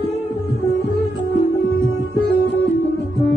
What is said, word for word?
(no speech)